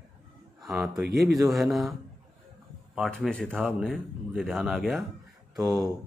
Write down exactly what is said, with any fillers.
हाँ, तो ये भी जो है ना पाठ में से था, हमने मुझे ध्यान आ गया। तो